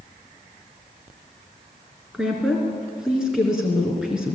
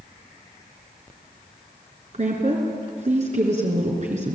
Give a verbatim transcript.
Grandpa, please give us a little piece of